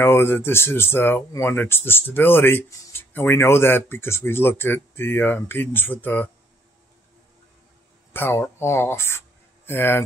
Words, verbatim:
know that this is the one that's the stability, and we know that because we looked at the uh, impedance with the power off, and